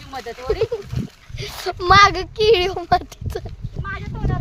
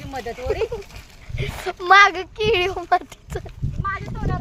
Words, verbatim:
मदत वरी माग किळी मदत माझ्या तोंडावर